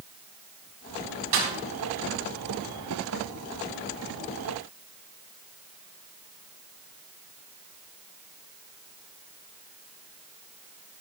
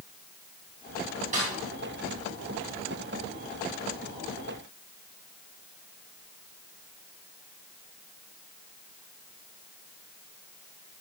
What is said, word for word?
(no speech)